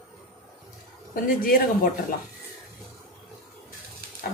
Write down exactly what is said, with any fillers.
கொஞ்சம் ஜீரகம் போட்டுடலாம்.